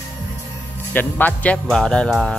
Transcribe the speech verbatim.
chỉnh bass chép vào. Đây là